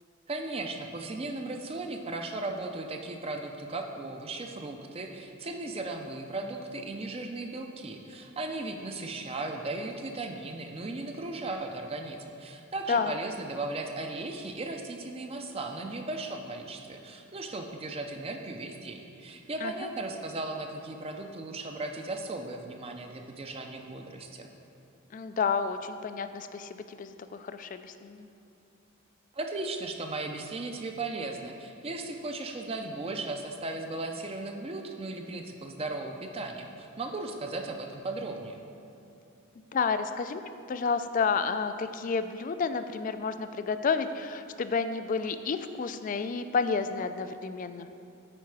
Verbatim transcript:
Конечно, в повседневном рационе хорошо работают такие продукты, как овощи, фрукты, цельнозерновые продукты и нежирные белки. Они ведь насыщают, дают витамины, ну и не нагружают организм. Также Да. полезно добавлять орехи и растительные масла, но не в большом количестве, ну, чтобы поддержать энергию весь день. Я Мгм. понятно рассказала, на какие продукты лучше обратить особое внимание для поддержания бодрости. М, Да, очень понятно. Спасибо тебе за такое хорошее объяснение. Отлично, что мои объяснения тебе полезны. Если хочешь узнать больше о составе сбалансированных блюд, ну или принципах здорового питания, могу рассказать об этом подробнее. Да, расскажи мне, пожалуйста, а, какие блюда, например, можно приготовить, чтобы они были и вкусные, и полезные одновременно.